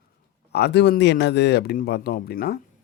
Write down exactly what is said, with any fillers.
அது வந்து என்னது அப்படின்னு பார்த்தோம் அப்படின்னா